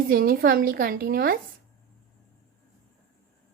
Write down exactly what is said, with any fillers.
is uniformly continuous.